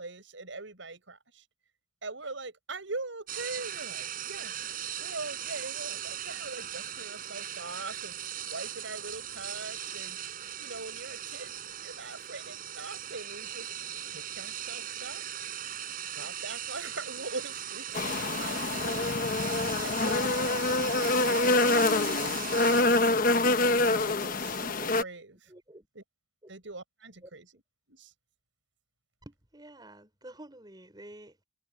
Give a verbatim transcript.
place and everybody crashed. And we're like, are you okay? We're like, yes, we're okay. We're like, okay. We're like dusting ourselves off and wiping our little cuts. And, you know, when you're a kid, you're not afraid of nothing. We just picked ourselves up, got back on our roller skates. Brave. They, they do all kinds of crazy things. Yeah, totally. They